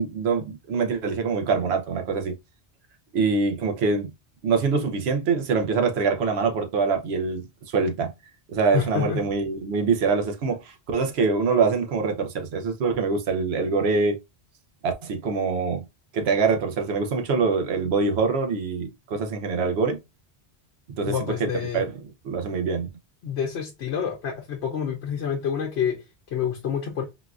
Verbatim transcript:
no, no mentira, le decía como bicarbonato, una cosa así. Y como que no siendo suficiente, se lo empieza a restregar con la mano por toda la piel suelta. O sea, es una muerte muy, muy visceral. O sea, es como cosas que uno lo hacen como retorcerse. Eso es lo que me gusta, el, el gore así como que te haga retorcerse. Me gusta mucho lo- el body horror y cosas en general gore. Entonces Buah, siento pues que de, Terrifier lo hace muy bien. de ese estilo, hace poco me vi precisamente una que, que me gustó mucho por,